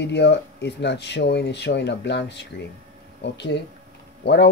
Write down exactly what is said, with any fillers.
video is not showing, it's showing a blank screen. Okay, what I